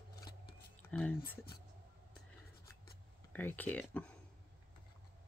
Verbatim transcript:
And it's very cute.